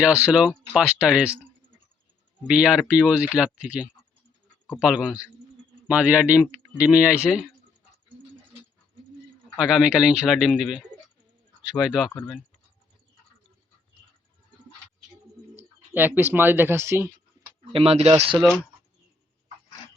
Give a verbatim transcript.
আসলো পাঁচটা race বিআরপিওজি club থেকে গোপালগঞ্জ মাঝিরা ডিম ডিমে আইছে আগামীকাল ইনশাল্লাহ ডিম দিবে সবাই দোয়া করবেন। এক পিস মাঝি দেখাচ্ছি এই মাঝিরা আসলো